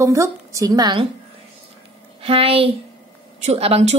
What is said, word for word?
Công thức chính bằng hai trụ à, bằng chu